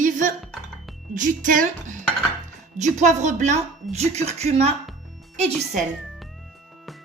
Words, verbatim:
du thym, du poivre blanc, du curcuma et du sel.